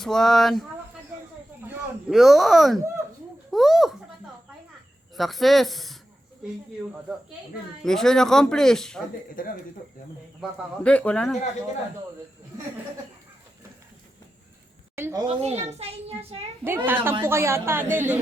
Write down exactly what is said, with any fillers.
One. Yun. Woo. Success. Thank you. Mission accomplished. Hindi, wala na. Okay lang sa inyo, sir? Din, tatampo ka yata din.